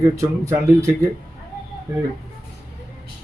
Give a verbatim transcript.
চান্ডিল থেকে